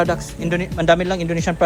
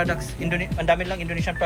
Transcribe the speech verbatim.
products, Indone ang dami lang Indonesian